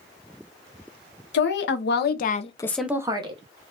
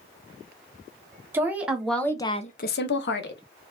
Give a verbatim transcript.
Story of Wali Dad, the Simple-Hearted.